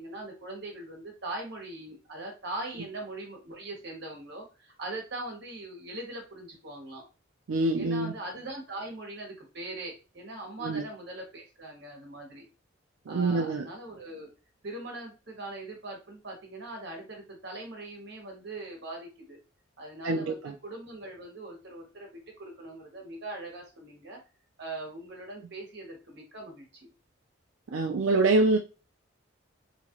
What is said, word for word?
பார்த்தீங்கன்னா, அந்த குழந்தைகள் வந்து தாய்மொழி அதாவது தாய் ம். என்ன மொழி மொழிய சேர்ந்தவங்களோ, அதத்தான் வந்து எளிதில புரிஞ்சுக்குவாங்களாம். ம், ஏன்னா வந்து ம். அதுதான் தாய்மொழின்னு அதுக்கு பேரே. ஏன்னா அம்மா தானே ம். முதல்ல பேசுறாங்க அந்த மாதிரி. ஆ உண்மதான். அதனால ஒரு திருமணத்துக்கான எதிர்பார்ப்புன்னு பார்த்தீங்கன்னா, அது அடுத்தடுத்த தலைமுறையுமே வந்து பாதிக்குது. அதனால வந்து கண்டிப்பா. குடும்பங்கள் வந்து ஒருத்தர் ஒருத்தர விட்டுக் குடுக்கணுங்கிறத மிக அழகா சொன்னீங்க. அ உங்களுடன் பேசியதற்கு மிக்க மகிழ்ச்சி. அ உங்களுடையும்